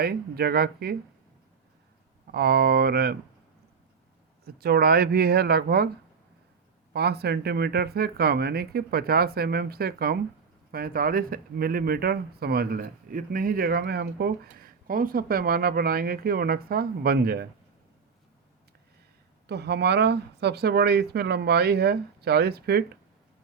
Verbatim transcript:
जगह की, और चौड़ाई भी है लगभग पाँच सेंटीमीटर से कम, यानी कि पचास एम एम से कम, पैंतालीस मिलीमीटर समझ लें। इतनी ही जगह में हमको कौन सा पैमाना बनाएंगे कि वो नक्शा बन जाए। तो हमारा सबसे बड़ी इसमें लंबाई है चालीस फीट